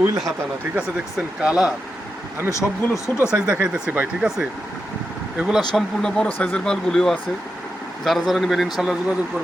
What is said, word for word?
Wheel হাতানা, ঠিক আছে, দেখছেন কালার। আমি সবগুলো ছোটো সাইজ দেখাইতেছি ভাই, ঠিক আছে। এগুলা সম্পূর্ণ বড় সাইজের মালগুলিও আছে, যারা যারা নেবেন ইনশাল্লাহ যোগাযোগ করবেন।